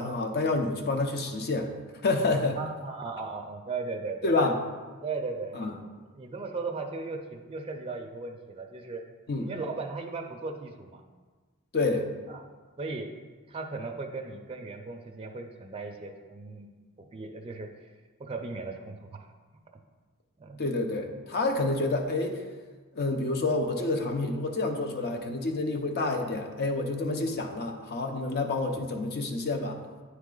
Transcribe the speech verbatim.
啊，但要你去帮他去实现。啊啊啊！对对对，对吧？对对对，嗯，你这么说的话，就又提又涉及到一个问题了，就是因为老板他一般不做技术嘛，对，啊，所以他可能会跟你跟员工之间会存在一些冲不必就是不可避免的冲突吧。嗯对对对，他可能觉得，哎，嗯，比如说我这个产品如果这样做出来，可能竞争力会大一点，哎，我就这么去想了，好，你们来帮我去怎么去实现吧。